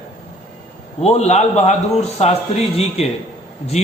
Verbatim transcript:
वो लाल बहादुर शास्त्री जी के